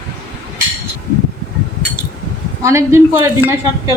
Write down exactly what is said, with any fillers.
অনেকদিন পরে ডিমের শাক